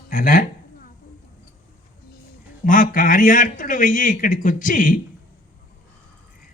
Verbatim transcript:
అలా మా కార్యార్థుడు వెయ్యి ఇక్కడికి వచ్చి